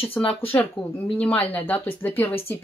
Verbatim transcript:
на акушерку минимальная, да, то есть до первой степени